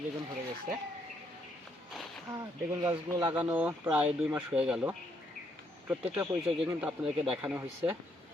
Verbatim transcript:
বেগুন ধরে গেছে। বেগুন গাছগুলো লাগানো প্রায় দুই মাস হয়ে গেল। প্রত্যেকটা পরিচর্যা কিন্তু আপনাদেরকে দেখানো হয়েছে।